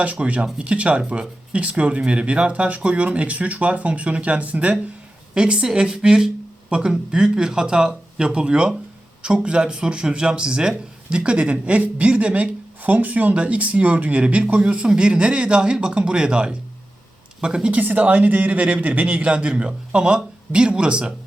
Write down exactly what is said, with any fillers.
taş koyacağım. iki çarpı x gördüğüm yere birer taş koyuyorum. Eksi üç var fonksiyonun kendisinde. Eksi f bir. Bakın büyük bir hata yapılıyor. Çok güzel bir soru çözeceğim size. Dikkat edin. f bir demek fonksiyonda x gördüğün yere bir koyuyorsun. bir nereye dahil? Bakın buraya dahil. Bakın ikisi de aynı değeri verebilir. Beni ilgilendirmiyor. Ama bir burası.